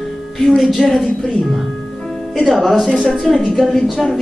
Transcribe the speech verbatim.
più leggera di prima e dava la sensazione di galleggiare